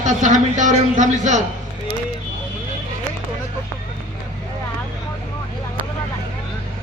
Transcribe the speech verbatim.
आता सहा मिनिटावर येऊन थांबली सर.